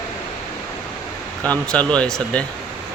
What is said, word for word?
काम चालू आहे सध्या.